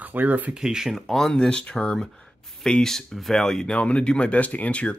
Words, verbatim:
clarification on this term face value. Now, I'm going to do my best to answer your